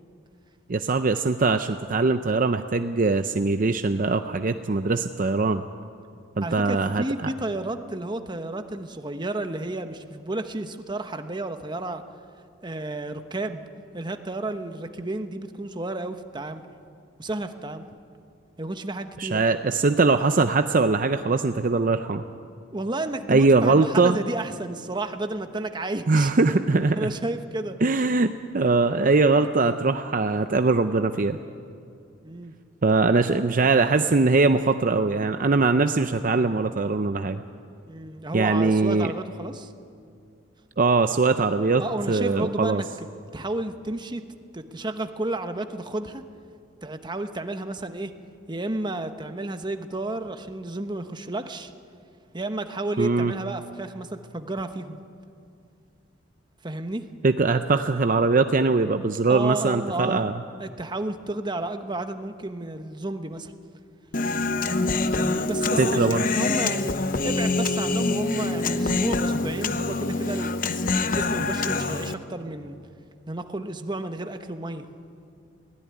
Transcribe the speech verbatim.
يا صاحبي اصل انت عشان تتعلم طيارة محتاج سيميوليشن بقى وحاجات مدرسة طيران. فانت على فكره هت... في في طيارات اللي هو طيارات الصغيره اللي هي مش مش بقول لك شيء اسمه طياره حربيه ولا طياره آه ركاب. اللي هي الطياره الراكبين دي بتكون صغيره قوي في التعامل وسهله في التعامل، ما يكونش في حاجات مش كتير. عارف، بس انت لو حصل حادثة ولا حاجة خلاص انت كده الله يرحمه. والله انك اي تموت في في حاجه زي غلطة. دي احسن الصراحه بدل ما تنك عايش. انا شايف كده. آه، اي غلطة هتروح هتقابل ربنا فيها. مم. فانا ش... مش عارف، احس ان هي مخاطرة قوي يعني. انا مع نفسي مش هتعلم ولا طيران ولا حاجة مم. هو سواقة يعني. عربيات وخلاص. اه سواقة اه عربيات وانا شايف آه، برضه بقى انك وخلاص. تحاول تمشي ت- تشغل كل العربيات وتاخدها، تع- تحاول تعملها مثلا ايه، يا اما تعملها زي جدار عشان الزومبي ما يخشولكش، يا اما تحاول ايه تعملها بقى امم فخاخ مثلا تفجرها فيهم. فاهمني؟ فكرة هتفخخ العربيات يعني ويبقى بزرار اه مثلا اه تفرقع. تحاول تقضي على اكبر عدد ممكن من الزومبي مثلا. بس بس فكرة الفكره ان برضه. هم يعني ابعد بس عنهم، وهم يعني اسبوع اسبوعين هو كده كده الجسم البشري مش هيعيش اكتر من، لنقل اسبوع من غير اكل وميه.